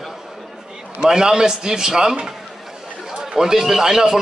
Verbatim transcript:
Mein Name ist Steve Schramm und ich bin einer von